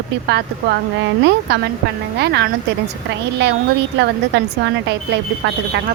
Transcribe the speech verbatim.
எப்படி பார்த்துக்குவாங்கன்னு கமெண்ட் பண்ணுங்கள், நானும் தெரிஞ்சுக்கிறேன். இல்லை உங்கள் வீட்டில் வந்து கன்சீவான டயத்தில் எப்படி பார்த்துக்கிட்டாங்க